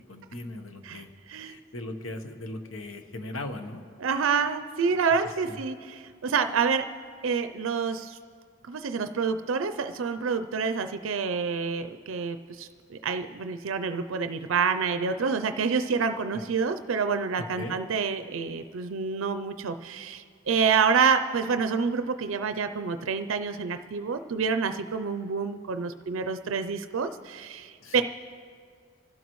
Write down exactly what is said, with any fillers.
Contiene de lo que de lo que hace de lo que generaba, ¿no? Ajá, sí, la verdad Sí, es que sí. sí. O sea, a ver, eh, los, ¿cómo se dice? Los productores eh, son productores así que que, pues, hay bueno, hicieron el grupo de Nirvana y de otros, o sea, que ellos sí eran Mm, conocidos, pero bueno, la okey. cantante, eh, pues no mucho. Eh, ahora, pues bueno, son un grupo que lleva ya como treinta años en activo, tuvieron así como un boom con los primeros tres discos. Sí.